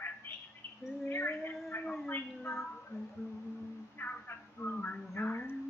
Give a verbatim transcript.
Wherever you love me go.